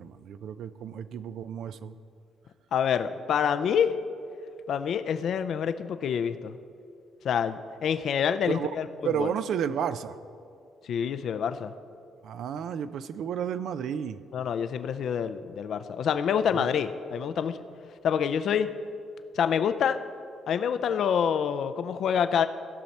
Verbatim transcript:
Yo creo que como equipo como eso. A ver, para mí, para mí ese es el mejor equipo que yo he visto. O sea, en general de la historia del fútbol. Pero vos no sois del Barça. Sí, yo soy del Barça. Ah, yo pensé que vos eras del Madrid. No, no, yo siempre he sido del, del Barça. O sea, a mí me gusta el Madrid. A mí me gusta mucho. O sea, porque yo soy... O sea, me gusta... A mí me gustan los... cómo juega cada...